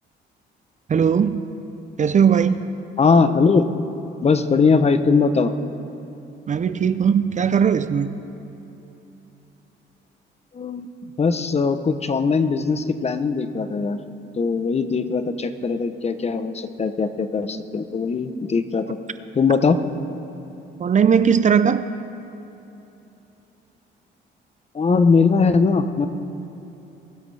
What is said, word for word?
Hello. कैसे हो भाई? हाँ हेलो। बस बढ़िया भाई, तुम बताओ। मैं भी ठीक हूँ। क्या कर रहे हो इसमें? बस अ, कुछ ऑनलाइन बिजनेस की प्लानिंग देख रहा था यार। तो वही देख रहा था, चेक कर रहा था क्या क्या हो सकता है, क्या क्या कर सकते हैं, तो वही देख रहा था। तुम बताओ। ऑनलाइन में किस तरह का? और मेरा है ना,